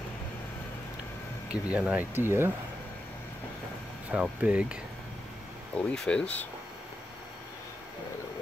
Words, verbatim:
Give you an idea of how big a leaf is.